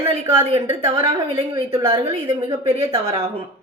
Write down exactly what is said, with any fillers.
பயனளிக்காது என்று தவறாக விளங்கி வைத்துள்ளார்கள். இது மிகப்பெரிய தவறாகும்.